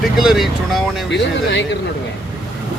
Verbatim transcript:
particular ಈ ಚುನಾವಣೆ ವಿಷಯದಲ್ಲಿ